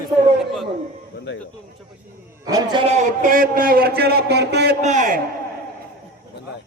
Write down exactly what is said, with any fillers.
खालच्याला उठता येत नाही, वरच्याला पडता येत नाही.